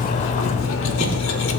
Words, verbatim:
(no speech)